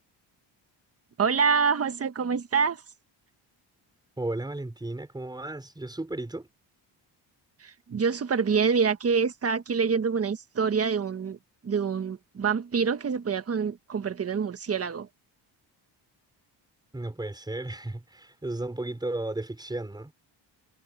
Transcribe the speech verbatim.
Hola José, ¿cómo estás? Hola Valentina, ¿cómo vas? Yo súper, ¿y tú? Yo súper bien, mira que estaba aquí leyendo una historia de un, de un vampiro que se podía con- convertir en murciélago. No puede ser. Eso es un poquito de ficción, ¿no?